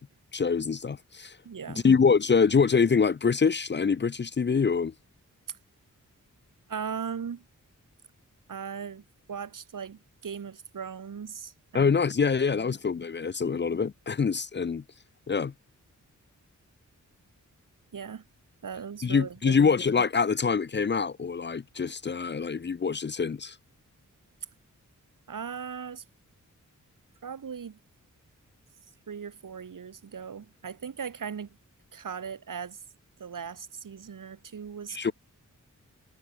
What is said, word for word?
shows and stuff. Yeah. Do you watch? Uh, do you watch anything like British, like any British T V or? Um, I've watched like Game of Thrones. Oh, nice. Yeah, yeah, that was filmed over here, so a lot of it, and and yeah. Yeah, that was. Did really you good. Did you watch it like at the time it came out, or like just uh like have you watched it since? Uh, probably three or four years ago. I think I kind of caught it as the last season or two was. Sure.